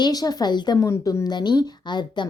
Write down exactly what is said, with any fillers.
విశేష ఫలితం ఉంటుందని అర్థం.